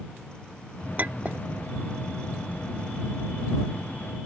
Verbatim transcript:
(no speech)